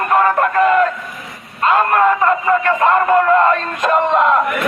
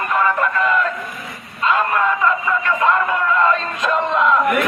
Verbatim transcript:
আমরা আপনাকে পারবো না ইনশাল্লাহ।